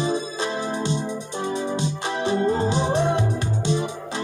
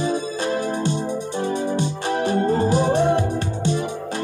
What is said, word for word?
(no speech)